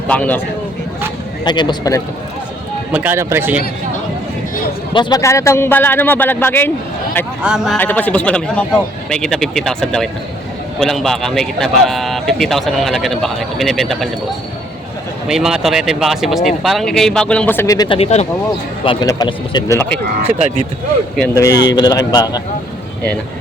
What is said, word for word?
Bangor. Ay, kay boss pala ito. Magkano ang presyo niya? Boss, magkano itong bala, ano, mabalagbagin? Ay, um, uh, ay, ito pa si boss malami. May kita fifty thousand daw ito. Kulang baka, may kita ba fifty thousand ang halaga ng baka ito. Binibenta pa niya boss. May mga torete baka si boss dito. Parang kay bago lang boss nagbibenta dito, ano? Bago lang pala si boss. Lalaki. Dito. Yan, may malalaking baka. Ayan.